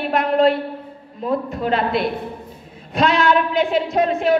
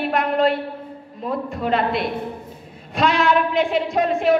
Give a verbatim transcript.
বাংলোয় মধ্যরাতে ফায়ার প্লেসের ঝলসে